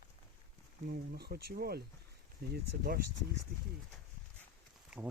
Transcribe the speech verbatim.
Ну, на хоче волі. Її це дощ цієї стихії.